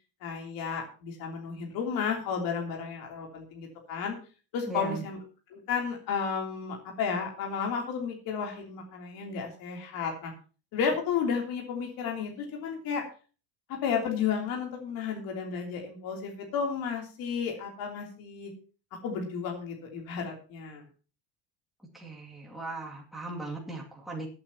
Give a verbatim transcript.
kayak bisa menuhin rumah kalau barang-barang yang nggak terlalu penting gitu kan. Terus kalau Iya. misalnya makan kan, mmm, apa ya, lama-lama aku tuh mikir, "Wah ini makanannya nggak sehat." Nah, sebenarnya aku tuh udah punya pemikiran itu, cuman kayak, apa ya, perjuangan untuk menahan godaan belanja impulsif itu masih, apa, masih aku berjuang gitu ibaratnya. Oke, wah paham banget nih aku kondisi